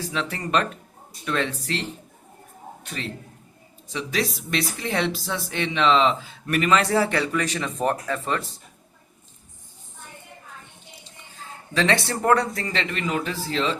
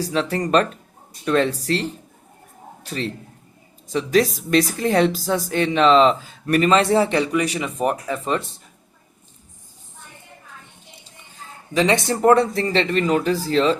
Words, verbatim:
is nothing but twelve C three. So this basically helps us in uh, minimizing our calculation effort, efforts. The next important thing that we notice here